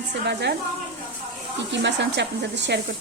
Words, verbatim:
বাজার কি কি মাছ আনছে আপনাদের সাথে শেয়ার করতে